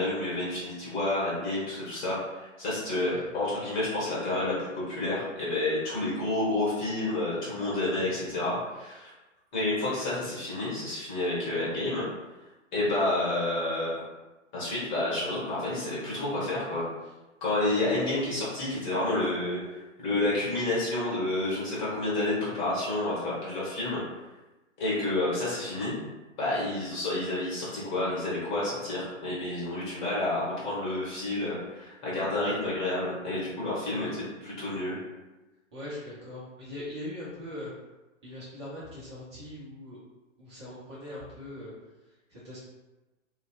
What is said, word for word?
eu les Infinity War, Endgame, tout ça, tout ça. Ça, c'était, heu, entre guillemets, je pense la période la plus populaire. Il y avait tous les gros, gros films, heu, tout le monde aimait et cetera. Et une fois que ça, c'est fini, ça s'est fini avec, heu, Endgame et bah, heu, ensuite, bah, je t'avoue que Marvel, ils savaient plus trop quoi faire, quoi. Quand il y a Endgame qui est sorti, qui était vraiment le le la culmination de je ne sais pas combien d'années de préparation à travers plusieurs films et que, heu, ça c'est fini, bah, ils ont sor ils avaient ils sortaient quoi? Ils avaient quoi à sortir? Et et ils ont eu du mal à reprendre le fil, heu, à garder un rythme agréable et du coup, leurs films étaient plutôt nuls. Ouais, je suis d'accord. Mais il y a, il y a eu un peu. Euh, il y a eu un Spider-Man qui est sorti où, où ça reprenait un peu euh, cet aspect.